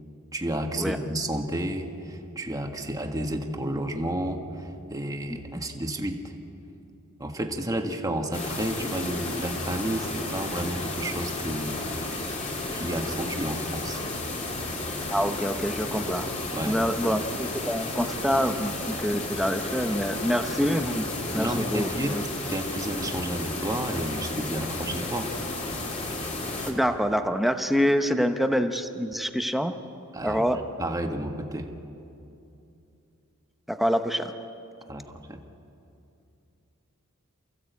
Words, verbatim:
Tu as accès à Ouais. la santé, tu as accès à des aides pour le logement, et ainsi de suite. En fait, c'est ça la différence. Après, tu vois, le- la famille, c'est pas vraiment quelque chose qui, qui accentue en France. Ah, ok, ok, je comprends. Ouais. Mais bon, c'est un constat que tu l'avais fait, mais merci. Non, Merci mais pour. t'inquiète, c'était un plaisir d'échanger avec toi, et je te dis à la prochaine fois. D'accord, d'accord. Merci. C'était une très belle discussion. Euh, Alors, Pareil de mon côté. d'accord, à la prochaine. À la prochaine.